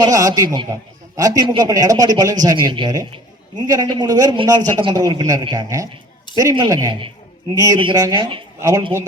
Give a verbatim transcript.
அதிமுக அதிமுக எடப்பாடி பழனிசாமி இருக்காரு. இங்க ரெண்டு மூணு பேர் முன்னாள் சட்டமன்ற உறுப்பினர் இருக்காங்க, தெரியுமில்லங்க. இங்கேயும் இருக்கிறாங்க. அவன்